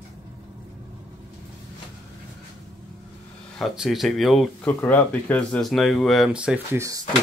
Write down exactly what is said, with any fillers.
Had to take the old cooker out because there's no um, safety